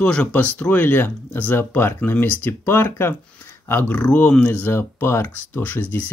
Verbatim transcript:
тоже построили зоопарк на месте парка. Огромный зоопарк, сто шестьдесят